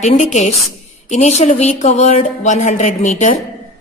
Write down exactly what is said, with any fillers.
indicates initially we covered one hundred meter,